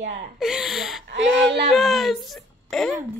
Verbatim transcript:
Yeah, yeah. I, I love this. I love this.